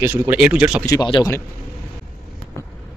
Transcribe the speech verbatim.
শুরু করে এ to Z সব কিছুই পাওয়া যায় ওখানে।